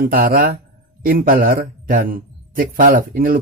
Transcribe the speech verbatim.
antara impeller dan check valve. Ini